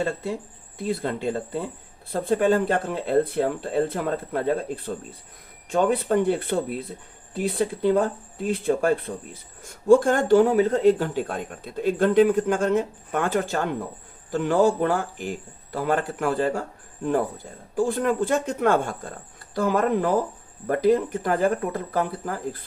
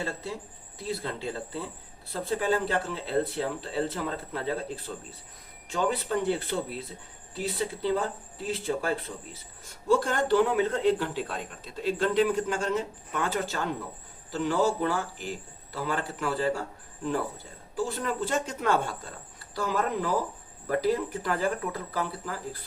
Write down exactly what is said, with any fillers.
लगते हैं तीस घंटे लगते हैं। तो सबसे पहले हम क्या करेंगे एलसीएम, तो एलसीएम हमारा कितना आ जाएगा एक सौ बीस, चौबीस पंजे एक सौ बीस, तीस से कितनी बार, तीस चौका एक सौ बीस। वो कह रहा है दोनों मिलकर एक घंटे कार्य करते हैं, तो एक घंटे में कितना करेंगे, पाँच और चार नौ, तो नौ गुणा एक, तो हमारा कितना हो जाएगा, नौ हो जाएगा। तो उसने पूछा कितना भाग करा, तो हमारा नौ बटे कितना आ जाएगा, टोटल काम कितना एक सौ